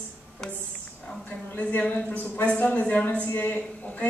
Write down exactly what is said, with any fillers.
pues aunque no les dieron el presupuesto, les dieron el sí de ok,